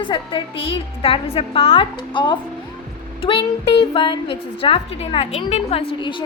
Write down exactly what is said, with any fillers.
Satyar Tea, that was a part of twenty-one which is drafted in our Indian Constitution